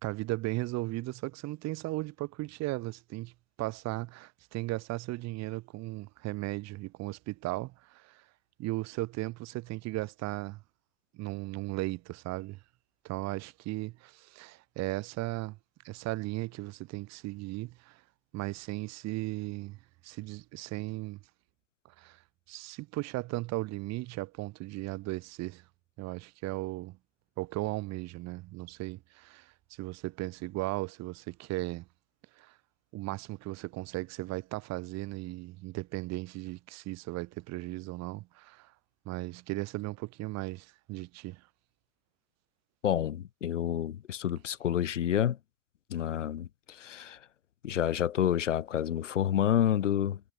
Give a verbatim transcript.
com a vida bem resolvida, só que você não tem saúde pra curtir ela. Você tem que passar, você tem que gastar seu dinheiro com remédio e com hospital, e o seu tempo você tem que gastar num, num leito, sabe? Então eu acho que é essa, essa linha que você tem que seguir, mas sem se, se, des- sem se puxar tanto ao limite a ponto de adoecer. Eu acho que é o, é o que eu almejo, né? Não sei se você pensa igual, se você quer o máximo que você consegue, você vai estar fazendo, e independente de que se isso vai ter prejuízo ou não. Mas queria saber um pouquinho mais de ti. Bom, eu estudo psicologia, na- já já tô já quase me formando,